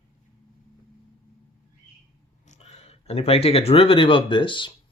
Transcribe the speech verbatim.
And if I take a derivative of this,